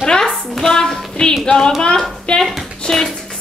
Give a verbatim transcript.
Раз, два, три, голова, пять, шесть,